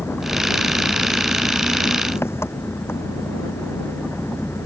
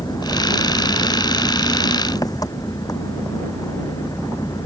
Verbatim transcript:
(no speech)